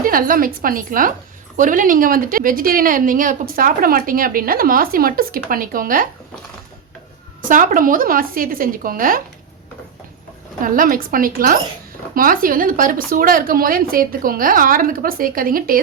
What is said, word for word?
நல்லா மிக்ஸ் பண்ணிக்கலாம். ஒருவேளை நீங்கள் வந்துட்டு வெஜிடேரியனாக இருந்தீங்க சாப்பிட மாட்டீங்க அப்படின்னா அந்த மாசி மட்டும் ஸ்கிப் பண்ணிக்கோங்க. சாப்பிடும் போது மாசி சேர்த்து செஞ்சுக்கோங்க. நல்லா மிக்ஸ் பண்ணிக்கலாம். மாசி வந்து அந்த பருப்பு சூடாக இருக்கும் போதே சேர்த்துக்கோங்க. ஆறுனதுக்கப்புறம் சேர்க்காதீங்க. டேஸ்ட்